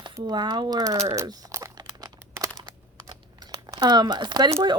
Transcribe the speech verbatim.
flowers. Um, Steady Boy